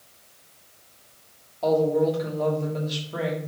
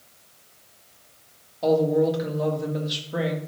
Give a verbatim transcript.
All the world can love them in the spring.